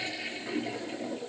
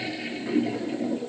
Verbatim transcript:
(no speech)